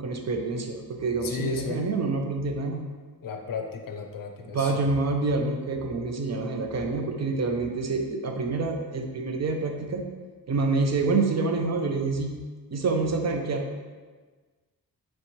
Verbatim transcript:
con experiencia, porque digamos, si Sí, me sí. enseñan, uno no aprende nada. La práctica, la práctica, Va, yo no me sí. voy a olvidar nunca de cómo me enseñaron en la academia, porque literalmente se, a primera, el primer día de práctica, el man me dice, bueno, ¿usted ya ha manejado? Yo le dije, sí, listo, vamos a tanquear.